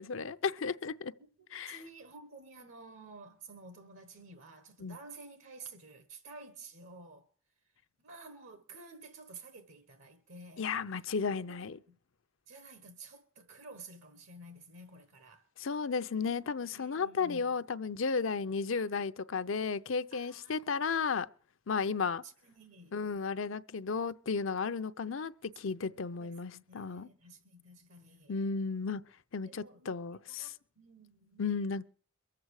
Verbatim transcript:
それ。うちに本当にあの、そのお友達には、ちょっとうん。男性に対する期待値を、まあもうグーンってちょっと下げていただいて、いやー、間違いない。じゃないとちょっと苦労するかもしれないですね、これから。そうですね。多分そのあたりを多分じゅう代、にじゅう代とかで経験してたら、まあ今、確かうに。ん、あれだけどっていうのがあるのかなって聞いてて思いですました。ね。確かに確かに。うん、まあ、でもちょっでも、と、すうん、うん、なん、